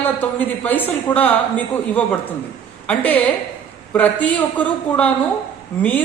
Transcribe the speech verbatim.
తొమ్మిది పైసలు కూడా మీకు ఇవ్వబడుతుంది. అంటే ప్రతి ఒక్కరూ కూడాను మీరు